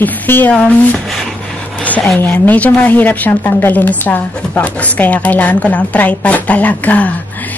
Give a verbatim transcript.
film. So, ayan. Medyo mahirap siyang tanggalin sa box. Kaya kailangan ko ng tripod talaga.